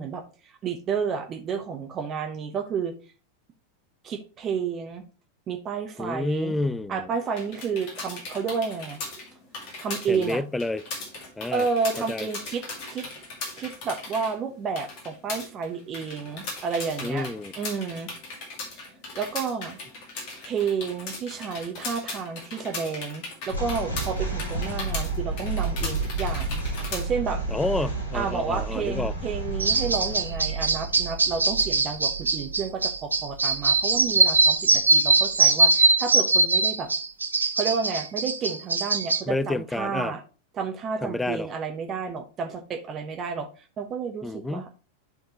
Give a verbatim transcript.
เหมือนแบบลีดเดอร์อะลีดเดอร์ของของงานนี้ก็คือ คิดเพลง มีป้ายไฟ อืมอ่าป้ายไฟนี่คือทำเขาเรียกว่ายังไงอะทำเอแฮนด์งเมอะดไปเลยอ่าเออเข้าใจทำเองคิดคิดคิดแบบว่ารูปแบบของป้ายไฟเอง อะไรอย่างอืเงี้ย มอืม แล้วก็เพลงที่ใช้ท่าทางที่แสดง แล้วก็พอไปถึงตรงหน้างานคือเราต้องนำเองทุกอย่าง อย่างเช่นแบบ อ๋ออ๋ออ่าบอ๋ออกอ๋อว่าอ๋เพอลนึงกออกเพลงนี้ให้ร้องอย่างไงอ่านับนับเราต้องเสียงดังกว่าคนอื่นเพื่อนก็จะคอๆตามมา เพราะว่ามีเวลาซ้อมสิบนาทีเราเข้าใจว่า ถ้าเผื่อคนไม่ได้แบบเขาเรียกว่าไงอะไม่ได้เก่งทางด้านเนี่ยเขาไม่จะได้เตรียมจำกาท่ารอ่าจำท่าทำไม่จำเพได้ลงหรอกอะไรไม่ได้หรอกจำสเต็ปอะไรไม่ได้หรอก เราก็เลยรู้อืสึอกว่า